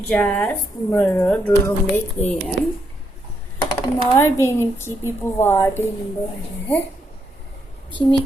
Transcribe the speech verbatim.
Yiyeceğiz. Bunları durun bekleyin. Bunlar benimki, bir bu var benim böyle. Kimi